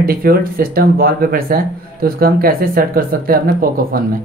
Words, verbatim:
Default system wallpapers है तो उसको हम कैसे सेट कर सकते हैं अपने पोको फोन में।